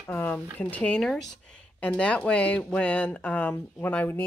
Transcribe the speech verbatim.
um, containers, and that way when um, when I need